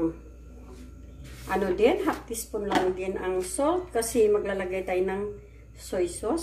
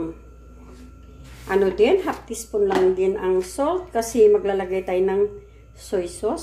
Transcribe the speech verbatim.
Ano din, half teaspoon lang din ang salt kasi maglalagay tayo ng soy sauce.